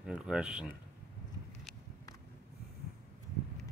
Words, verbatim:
Good question.